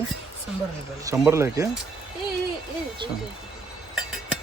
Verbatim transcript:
शंभर रुपये शंभरला आहे की